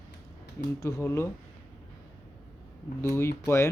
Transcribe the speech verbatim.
into হলো দুই point